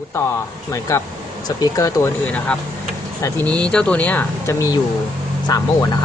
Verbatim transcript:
ต่อเหมือนกับสปีกเกอร์ตัวอื่นนะครับแต่ทีนี้เจ้าตัวนี้จะมีอยู่สามโหมดนะครับ